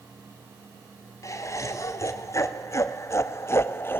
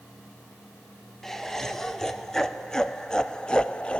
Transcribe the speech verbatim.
(no speech)